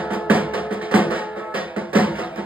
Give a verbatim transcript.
(no speech)